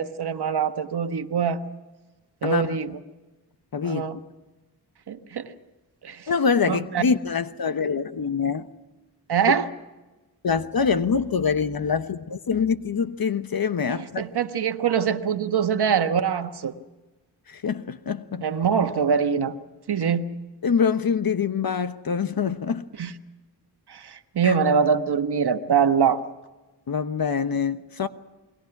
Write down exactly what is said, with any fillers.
essere malata, te lo dico, eh. Te lo Vabbè, dico. capito. No. Però guarda che Vabbè. carina la storia alla fine. Eh? Eh? La storia è molto carina alla fine, se metti tutti insieme. Eh, se pensi che quello si è potuto sedere, corazzo. È molto carina. Sì, sì. Sembra un film di Tim Burton. Io me ne vado a dormire, bella. Va bene. So